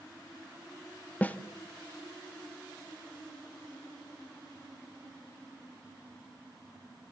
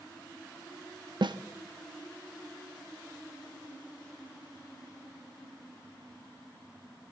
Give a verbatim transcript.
(no speech)